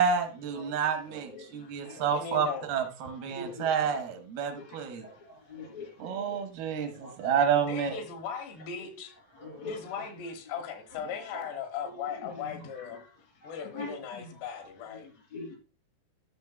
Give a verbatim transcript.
Do not mix. You get so fucked up from being tired. Baby, please. Oh, Jesus. I don't mix. This white bitch. This white bitch. Okay, so they hired a, a white a white girl with a really nice body, right?